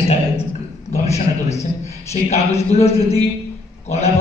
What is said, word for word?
গবেষণা করেছেন, সেই কাগজগুলো যদি কলা